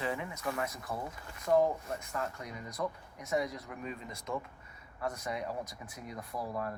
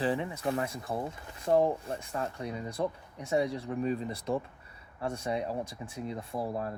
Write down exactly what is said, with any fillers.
turning, it's gone nice and cold. So let's start cleaning this up. Instead of just removing the stub, as I say, I want to continue the flow line